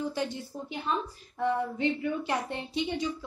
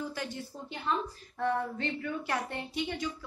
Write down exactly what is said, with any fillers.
होता है जिसको कि हम विब्रो कहते हैं, ठीक है, जो